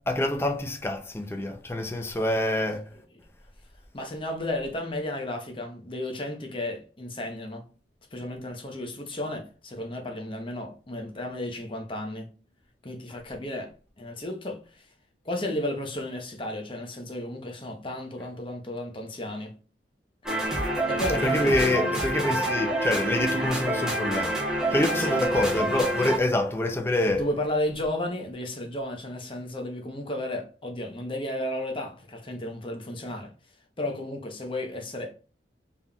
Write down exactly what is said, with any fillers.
ha creato tanti scazzi in teoria, cioè nel senso è... Ma se andiamo a vedere l'età media anagrafica dei docenti che insegnano, specialmente nel secondo ciclo di istruzione, secondo me parliamo di almeno un'età media di cinquanta anni. Quindi ti fa capire, innanzitutto, quasi a livello professore universitario, cioè nel senso che comunque sono tanto, tanto, tanto, tanto anziani. Perché, perché questi, cioè, l'hai detto come se fosse un problema. Cioè io sono d'accordo, però vorrei, esatto, vorrei sapere... Tu vuoi parlare dei giovani, devi essere giovane, cioè nel senso devi comunque avere, oddio, non devi avere l'età, perché altrimenti non potrebbe funzionare. Però comunque se vuoi essere